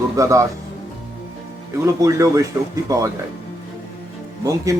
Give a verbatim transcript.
দুর্গাদাস, এগুলো পড়লেও বেশ শক্তি পাওয়া যায়। বঙ্কিম